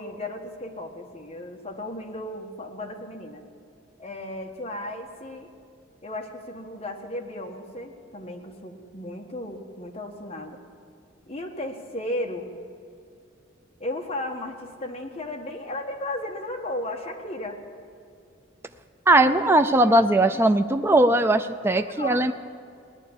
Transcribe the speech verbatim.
Garotas K-pop, assim, eu só tô ouvindo banda feminina. É, Twice, eu acho que o segundo lugar seria Beyoncé, também, que eu sou muito, muito alucinada. E o terceiro, eu vou falar uma artista também que ela é bem, ela é bem blasé, mas ela é boa, a Shakira. Ah, eu não acho ela blasé, eu acho ela muito boa, eu acho até que ela é...